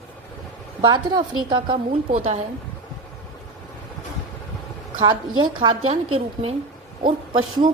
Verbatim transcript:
बाजरा Africa का मूल पौधा है। खाद यह खाद्यान्न के रूप में और पशुओं